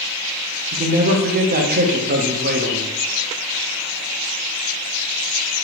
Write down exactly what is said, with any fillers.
You can never forget that trick with Cousin Play-Doh.